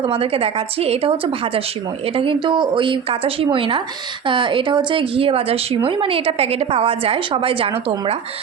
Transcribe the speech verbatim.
তোমাদেরকে দেখাচ্ছি। এটা হচ্ছে ভাজা সিমই, এটা কিন্তু ওই কাঁচা সিমই না, এটা হচ্ছে ঘিয়ে ভাজা সিমই, মানে এটা প্যাকেটে পাওয়া যায়, সবাই জানো তোমরা।